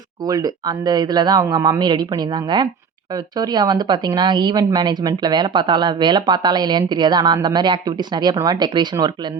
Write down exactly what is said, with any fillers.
Gold அந்த இதில் தான் அவங்க மம்மி ரெடி பண்ணியிருந்தாங்க. விக்டோரியா வந்து பார்த்திங்கன்னா ஈவெண்ட் மேனேஜ்மெண்ட்டில் வேலை பார்த்தாலும் வேலை பார்த்தாலும் இல்லையான்னு தெரியாது. ஆனால் அந்த மாதிரி ஆக்டிவிட்டீஸ் நிறைய பண்ணுவாங்க. டெக்கரேஷன் ஒர்க்லேருந்து